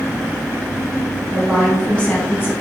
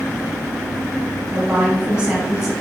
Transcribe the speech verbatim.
The line from San Francisco.